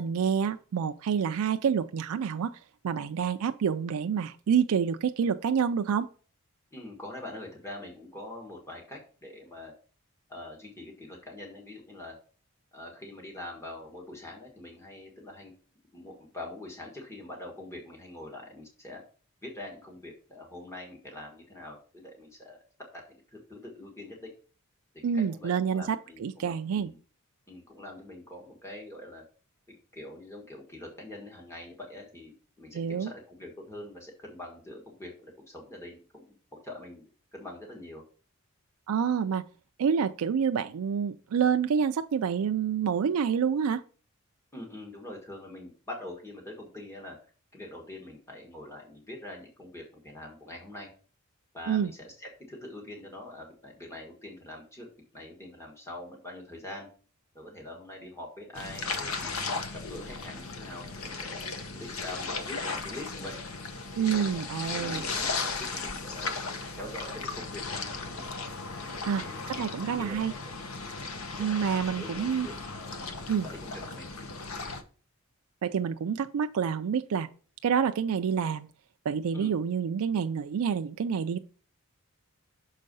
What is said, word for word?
nghe á, một hay là hai cái luật nhỏ nào á mà bạn đang áp dụng để mà duy trì được cái kỷ luật cá nhân được hông? Ừm, có đấy bạn ơi. Thực ra mình cũng có một vài cách để mà, ờ, duy trì cái kỷ luật cá nhân ấy. Ví dụ như là, ờ, khi mà đi làm vào mỗi buổi sáng ấy, thì mình hay tức là hay mỗi vào mỗi buổi sáng trước khi mà bắt đầu công việc, mình hay ngồi lại, mình sẽ viết ra những công việc, ờ, hôm nay mình phải làm như thế nào, với lại mình sẽ sắp đặt những cái thứ thứ tự ưu tiên nhất định. Thì cái cách Ừm, như vậy lên cũng danh làm sách cho mình kỹ cũng càng hen. ừm, ừm, cũng làm cho mình có một cái, gọi là, cái, kiểu như, giống kiểu kỷ luật cá nhân hàng ngày như vậy á, thì mình sẽ kiểm soát Hiểu. được công việc tốt hơn và sẽ cân bằng giữa công việc và cuộc sống gia đình, cũng hỗ trợ mình cân bằng rất là nhiều. Ờ, mà ý là, kiểu như, bạn lên cái danh sách như vậy mỗi ngày luôn á hả? Ừm, ừm, đúng rồi. Thường là mình bắt đầu khi mà tới công ty á là cái việc đầu tiên mình phải ngồi lại mình viết ra những công việc mình phải làm của ngày hôm nay, và mình Ừm. sẽ xét cái thứ tự ưu tiên cho nó, à, việc này việc này ưu tiên phải làm trước, việc này ưu tiên phải làm sau, mất bao nhiêu thời gian, rồi có thể là hôm nay đi họp với ai, rồi đi gặp gỡ khách hàng như thế nào thì mình sẽ list ra một viết ra một cái list như vậy. Ừm, Và ồ. mình sẽ giúp cho mình, gọi là, theo dõi được cái công việc của mình. À, cách này cũng khá là Điều hay. Ừm, mà mình Điều cũng điều ừm. quản lý công việc của mình. Vậy thì mình cũng thắc mắc là hổng biết là cái đó là cái ngày đi làm, vậy thì ví Ừm. dụ như những cái ngày nghỉ hay là những cái ngày đi